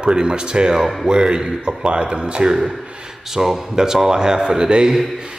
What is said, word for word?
pretty much tell where you applied the material. So that's all I have for today.